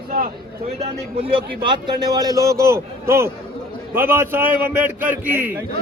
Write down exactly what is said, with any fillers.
संवैधानिक मूल्यों की बात करने वाले लोगों को तो बाबा साहेब अम्बेडकर की